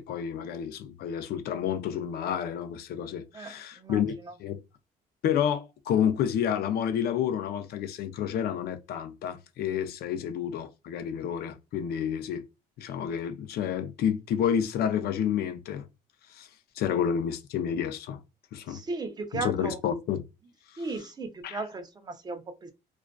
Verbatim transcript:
poi magari su- poi è sul tramonto, sul mare, no? Queste cose Eh, immagino. bellissime. Però comunque sia, la mole di lavoro una volta che sei in crociera non è tanta e sei seduto, magari per ore. Quindi sì, diciamo che cioè, ti, ti puoi distrarre facilmente, se era quello che mi, che mi hai chiesto, giusto? Non Sì, più che so se ho altro, risposto. sì, sì, più che altro insomma si è un po'